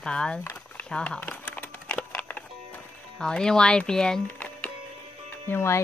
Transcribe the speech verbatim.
把它调好。好，另外一边，另外一